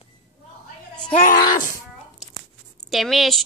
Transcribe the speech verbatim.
Damn it.